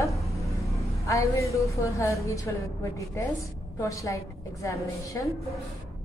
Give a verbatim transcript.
I will do for her visual acuity test, torchlight examination.